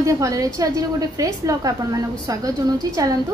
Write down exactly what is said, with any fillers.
follow रही आज गोटे फ्रेश ब्लॉग आपण मानक स्वागत जनाऊँ चलतु